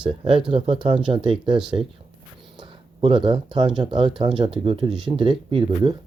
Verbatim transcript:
Her tarafa tanjant eklersek burada tanjant arc tanjantı götürdüğü için direkt bir bölü